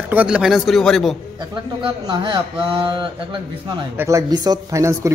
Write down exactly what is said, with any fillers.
টাকা দিলে ফাইনান্স কৰিব পাৰিব? এক লাখ টকাত নাহে, আপোনাৰ এক লাখ বিশ মান আহিব। এক লাখ বিশত ফাইনান্স